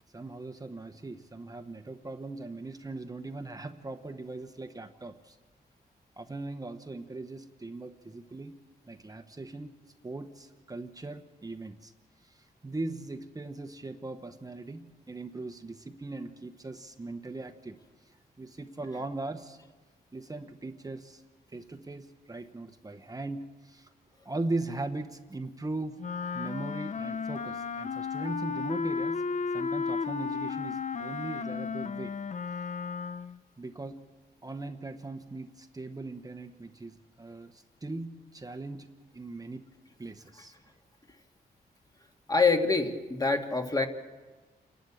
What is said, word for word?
Some houses are noisy, some have network problems, and many students don't even have proper devices like laptops. Offline learning also encourages teamwork physically, like lab session, sports, culture, events. These experiences shape our personality. It improves discipline and keeps us mentally active. We sit for long hours, listen to teachers face to face, write notes by hand. All these habits improve memory and focus. And for students in remote areas, sometimes offline education is only reliable way because online platforms need stable internet, which is uh, still challenge in many places. I agree that offline